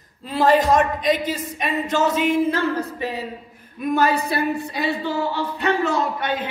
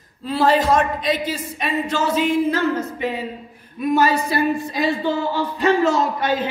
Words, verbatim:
My heart aches and drowsy numbness pain, my sense as though of hemlock I